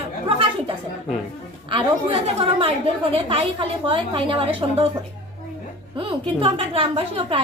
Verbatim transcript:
প্রকাশ হইতাছে না। আর অপুরাতে কোনো মারধর করে তাই খালি হয় তাই না মানে সন্দেহ করে। হুম কিন্তু আমরা গ্রামবাসীও প্রায়